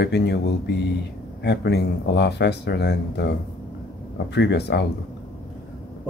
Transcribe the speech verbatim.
revenue will be happening a lot faster than the uh, previous outlook.